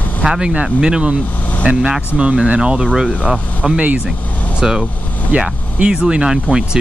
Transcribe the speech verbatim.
having that minimum and maximum and then all the road, uh, amazing. So yeah, easily nine point two.